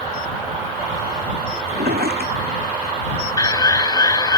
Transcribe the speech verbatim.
(no speech)